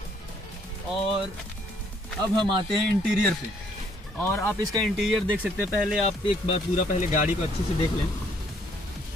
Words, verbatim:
और अब हम आते हैं इंटीरियर पे, और आप इसका इंटीरियर देख सकते हैं। पहले आप एक बार पूरा पहले गाड़ी को अच्छे से देख लें।